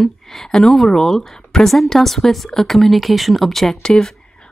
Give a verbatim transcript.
and overall present us with a communication objective